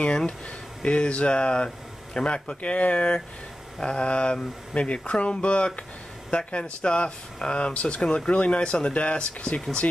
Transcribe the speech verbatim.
hand is uh, your MacBook Air, um, maybe a Chromebook, that kind of stuff. Um, so it's going to look really nice on the desk, so you can see